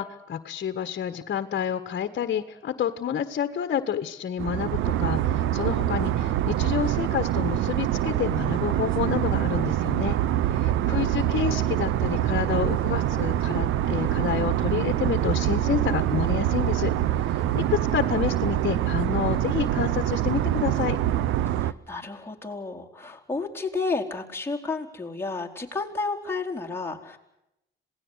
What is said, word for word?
学習場所や時間帯を変えたり、あと友達や兄弟と一緒に学ぶとか、その他に日常生活と結びつけて学ぶ方法などがあるんですよね。クイズ形式だったり、体を動かすから、えー課題を取り入れてみると新鮮さが生まれやすいんです。いくつか試してみて反応をぜひ観察してみてください。なるほど。お家で学習環境や時間帯を変えるなら、